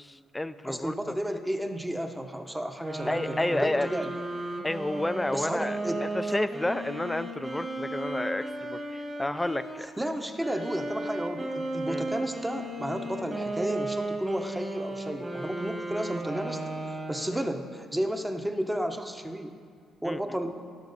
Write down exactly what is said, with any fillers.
اصل البطل انتروفيرت. دايما اي ان جي اف او أو حاجه شبه اي كده، ايوه وده ايوه طلع لي. ايوه هو انا بس وانا انا انت شايف ده ان انا انتروفيرت لكن انا اكستروفيرت. هقول لك. لا مش كده يا دود، هتبقى حاجه برضه. امم البروتاغونست ده معناته بطل الحكايه، مش شرط يكون هو خير او شيء، احنا ممكن ممكن يكون مثلا بروتاغونست بس فيلن، زي مثلا فيلم يتابع على شخص شرير، هو امم البطل